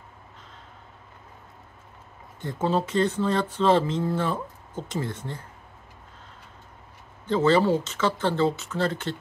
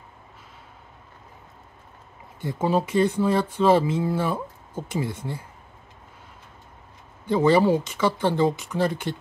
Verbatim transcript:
で、このケースのやつはみんな大きめですね。で、親も大きかったんで大きくなる決